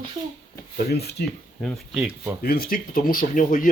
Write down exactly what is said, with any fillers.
Та він втік. Він втік. Він втік, тому що в нього є